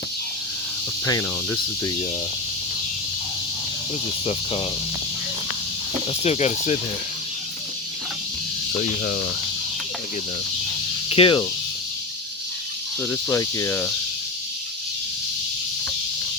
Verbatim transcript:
of paint on. This is the, uh, what is this stuff called? I still got it sitting here. Show you how uh, I get done. Kills. So this like a, uh,